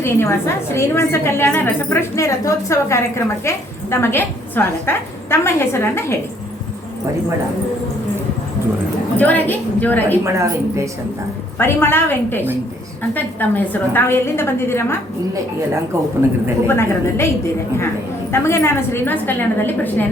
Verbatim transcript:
ಶ್ರೀನಿವಾಸ ಶ್ರೀನಿವಾಸ ಕಲ್ಯಾಣ ರಸಪ್ರಶ್ನೆ ರಥೋತ್ಸವ ಕಾರ್ಯಕ್ರಮಕ್ಕೆ ತಮಗೆ ಸ್ವಾಗತ. ತಮ್ಮ ಹೆಸರನ್ನ ಹೇಳಿ. ಪರಿಮಳ. ಜೋರಾಗಿ ಜೋರಾಗಿ. ಪರಿಮಳ ವೆಂಕಟೇಶ್ ಅಂತ. ಪರಿಮಳ ವೆಂಕಟೇಶ್ ಅಂತ ತಮ್ಮ ಹೆಸರು. ತಾವು ಎಲ್ಲಿಂದ ಬಂದಿದ್ದೀರಮ್ಮ? ಇಲ್ಲೇ ಯಲಹಂಕ ಉಪನಗರದಲ್ಲಿ ಉಪನಗರದಲ್ಲೇ ಇದ್ದೀರಿ. ಹಾ, ತಮಗೆ ನಾನು ಶ್ರೀನಿವಾಸ ಕಲ್ಯಾಣದಲ್ಲಿ ಪ್ರಶ್ನೆ